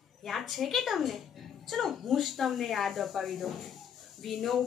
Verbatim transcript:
યાદ છે કે તમને? ચલો હું જ તમને યાદ અપાવી દઉં. વી નો